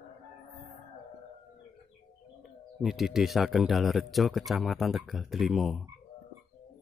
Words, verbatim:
Ini di Desa Kendal Rejo, Kecamatan Tegal Delimo.